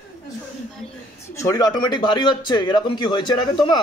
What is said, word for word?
শরীর অটোমেটিক ভারী হচ্ছে, এরকম কি হয়েছে এর আগে তোমার?